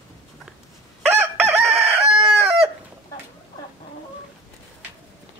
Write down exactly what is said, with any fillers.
(no speech)